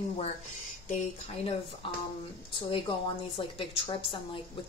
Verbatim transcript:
where they kind of, um, so they go on these like big trips and like with